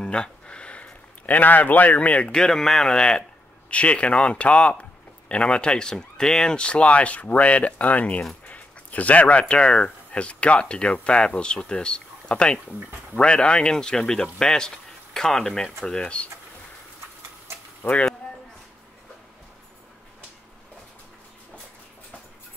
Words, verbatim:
And I've layered me a good amount of that chicken on top. And I'm going to take some thin sliced red onion, because that right there has got to go fabulous with this. I think red onion is going to be the best condiment for this. Look at that.